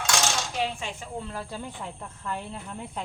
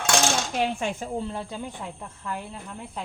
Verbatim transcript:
ถ้าเราแกงใส่ชะอมเราจะไม่ใส่ตะไคร้นะคะไม่ใส่